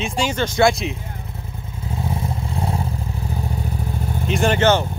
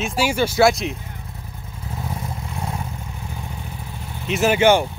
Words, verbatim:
These things are stretchy. He's gonna go.